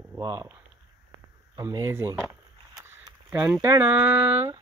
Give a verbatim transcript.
Wow, amazing. Dun, dun, dun.